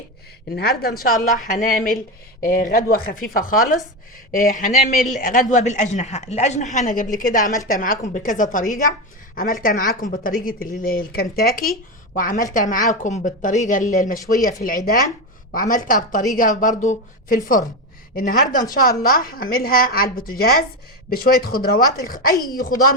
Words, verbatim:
النهارده ان شاء الله هنعمل غدوه خفيفه خالص. هنعمل غدوه بالاجنحه. الاجنحه انا قبل كده عملتها معاكم بكذا طريقه، عملتها معاكم بطريقه الكنتاكي، وعملتها معاكم بالطريقه المشويه في العيدان، وعملتها بطريقه برضو في الفرن. النهارده ان شاء الله هعملها على البوتاجاز بشويه خضروات، اي خضار